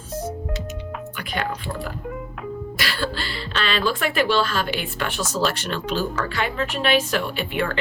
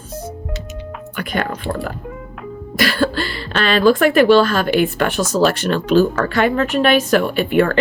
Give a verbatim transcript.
I can't afford that. And it looks like they will have a special selection of Blue Archive merchandise, so if you're